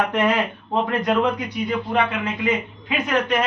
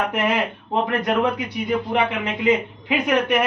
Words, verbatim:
आते हैं वो अपने जरूरत की चीजें पूरा करने के लिए फिर से रहते हैं।